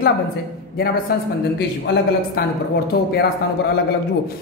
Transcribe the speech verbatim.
કેટલા બનશે, જેને આપણે સંસ્પંદન કહીશું. અલગ અલગ સ્થાન ઉપર, ઓર્થો પેરા સ્થાન ઉપર અલગ અલગ જુઓ